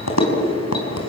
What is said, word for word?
(no speech)